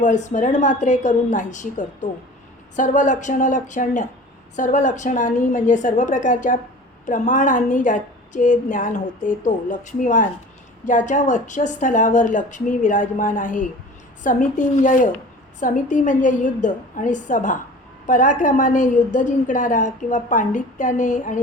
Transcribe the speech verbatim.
केवळ स्मरण मात्रे करून नाहीशी करतो. सर्व लक्षण लक्षण्य सर्व लक्षणांनी म्हणजे सर्व प्रकारच्या प्रमाणांनी ज्याचे ज्ञान होते तो लक्ष्मीवान, ज्याच्या वक्षस्थलावर लक्ष्मी विराजमान आहे. समितिंयय समिती म्हणजे युद्ध आणि सभा, पराक्रमाने युद्ध जिंकणारा किंवा पांडित्याने आणि